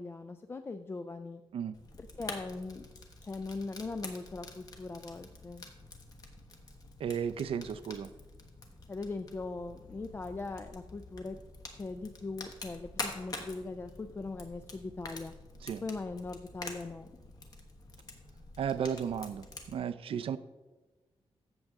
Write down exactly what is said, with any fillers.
italiano, secondo te i giovani, Mh. perché cioè non non hanno molto la cultura a volte? Ehm, in che senso scusa? Ad esempio in Italia la cultura c'è di più, cioè le persone sono molto più dedicate alla cultura magari nel sud Italia, Sì. come mai nel nord Italia no? Eh, bella domanda. Eh, ci siamo